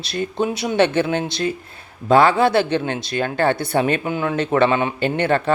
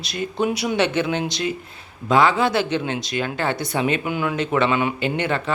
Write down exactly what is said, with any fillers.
నుంచి కొంచెం దగ్గర నుంచి బాగా దగ్గర నుంచి అంటే అతి సమీపం నుండి కూడా మనం ఎన్ని రకాల